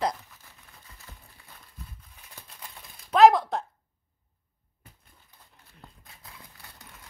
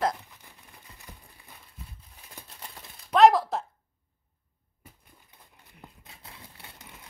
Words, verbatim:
tờ. Quay bộ tờ.